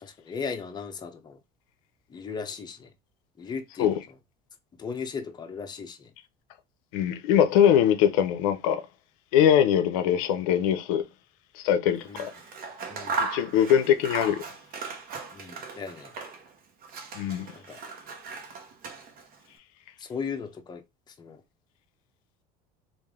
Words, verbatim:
確かに エーアイ のアナウンサーとかもいるらしいしね。いるっていうか導入してるとかあるらしいしね。うん、今テレビ見ててもなんか エーアイ によるナレーションでニュース伝えてるとか、うん、一部部分的にあるよ。うん、だよね。うん。なんかそういうのとかその